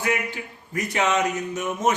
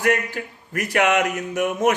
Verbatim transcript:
Vichar in the motion.